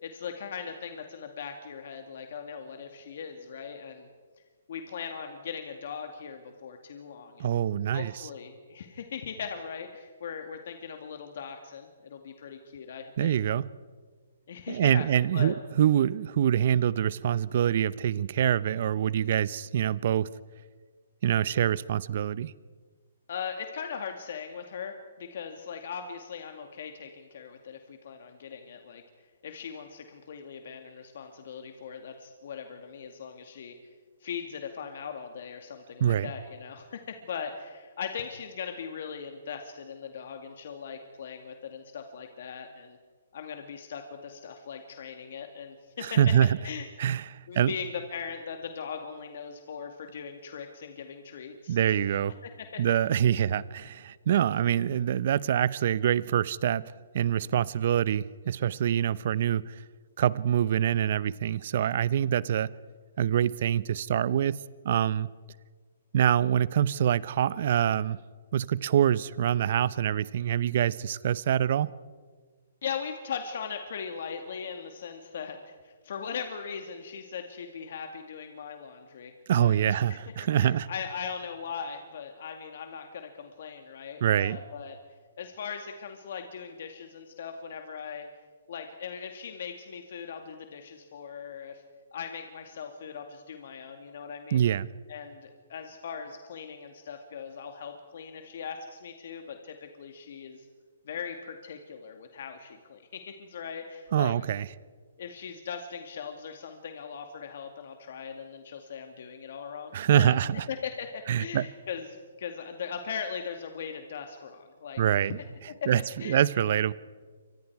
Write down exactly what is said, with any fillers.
It's the kinda thing that's in the back of your head, like, "Oh, no, what if she is," right? And we plan on getting a dog here before too long, and Oh, nice. hopefully Yeah, right? We're we're thinking of a little dachshund. It'll be pretty cute, I There you think. go. And Yeah, and but who who would who would handle the responsibility of taking care of it, or would you guys, you know, both, you know, share responsibility? Uh, it's kinda hard saying with her because, like, obviously, I'm okay taking care with it if we plan on getting it, like, if she wants to completely abandon responsibility for it, that's whatever to me as long as she feeds it if I'm out all day or something like Right. that, you know? But I think she's gonna be really invested in the dog, and she'll like playing with it and stuff like that, and I'm gonna be stuck with the stuff like training it and And being the parent that the dog only knows for for doing tricks and giving treats. There you go. The yeah. No, I mean, th that's actually a great first step in responsibility, especially, you know, for a new couple moving in and everything. So I I think that's a a great thing to start with. Um, now when it comes to like ho um, what's it called, chores around the house and everything, have you guys discussed that at all? Yeah, we've touched on it pretty lightly in the sense that for whatever reason, she said she'd be happy doing my laundry, Oh, and yeah. I I don't know why, but I mean, I'm not gonna complain, right? Uh, Right. but as far as it comes to, like, doing dishes and stuff, whenever I like, if if she makes me food, I'll do the dishes for her. If I make myself food, I'll just do my own, you know what I mean? Yeah. And as far as cleaning and stuff goes, I'll help clean if she asks me to, but typically she is very particular with how she cleans, right? Oh, Like, okay. if she's dusting shelves or something, I'll offer to help and I'll try it, and then she'll say I'm doing it all wrong. But because 'cause uh, there apparently there's a way to dust wrong, like Right. That's that's relatable.